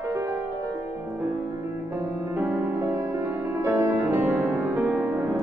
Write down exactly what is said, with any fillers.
(no speech)